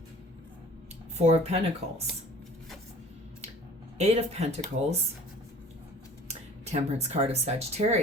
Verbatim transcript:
Four of Pentacles, Eight of Pentacles, Temperance card of Sagittarius.